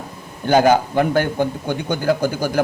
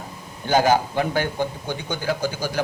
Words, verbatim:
ఇలాగా one by కొద్ది కొద్ది కొద్దిగా కొద్ది కొద్దిగా